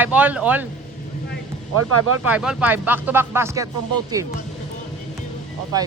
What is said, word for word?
All, all. All five, all five, all five. Back to back basket from both teams. All five.